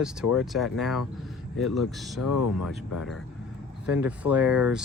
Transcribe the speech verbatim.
To where it's at now, it looks so much better. Fender flares,